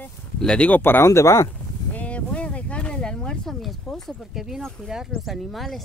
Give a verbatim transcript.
Le digo, ¿para dónde va? Eh, voy a dejarle el almuerzo a mi esposo porque vino a cuidar los animales.